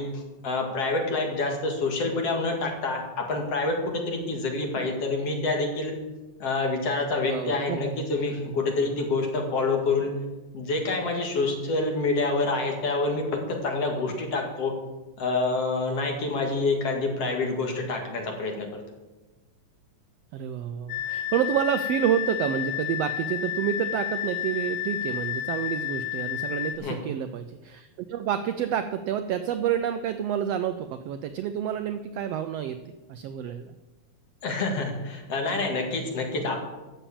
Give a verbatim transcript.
Private life जास्त social मीडियावर न टाकता आपण प्रायव्हेट कुठेतरी ती जगली पाहिजे. तर मी त्या देखील अ, विचाराचा व्यक्ती आहे. हो. नक्कीच मी कुठेतरी ती गोष्ट फॉलो करून जे काही माझे सोशल मीडियावर आहे त्यावर मी फक्त चांगल्या गोष्टी टाकतो. अ, नाही की माझी एखादी प्रायव्हेट गोष्ट टाकण्याचा प्रयत्न करतो. अरे वाह, वाह, वाह! पण तुम्हाला फील होतं का म्हणजे कधी बाकीचे तर तुम्ही तर टाकत नाही ते ठीक आहे म्हणजे चांगलीच गोष्ट आहे आणि सगळ्यांनी तसं हं. केलं पाहिजे. पण जेव्हा बाकीचे टाकतात तेव्हा त्याचा परिणाम काय तुम्हाला जाणवतो का? किंवा त्याच्याने तुम्हाला नेमकी काय भावना येते अशा वेळेला? नाही, नाही. नक्कीच, नक्कीच.